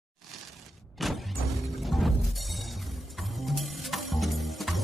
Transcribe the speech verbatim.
(no speech)